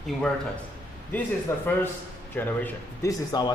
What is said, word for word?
inverters. This is the first generation. This is our